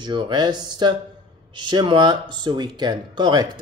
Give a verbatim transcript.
Je reste chez moi ce week-end. Correct.